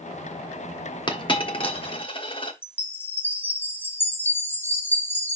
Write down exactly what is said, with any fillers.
(no speech)